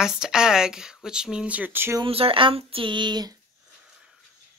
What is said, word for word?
Last egg, which means your tombs are empty.